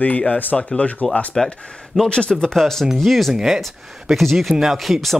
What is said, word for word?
the uh, psychological aspect, not just of the person using it, because you can now keep some